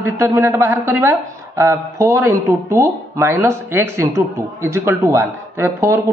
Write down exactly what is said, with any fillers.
Determinant बाहर करवा four into two minus x into two is equal to one. तो four को